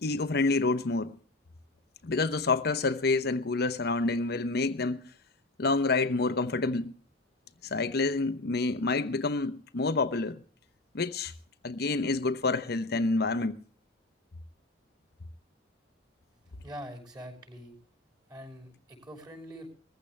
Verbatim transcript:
eco-friendly roads more, because the softer surface and cooler surrounding will make them long ride more comfortable. Cycling may might become more popular, which again is good for health and environment. Yeah, exactly. And eco-friendly